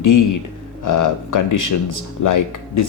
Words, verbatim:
Indeed, uh, conditions like disease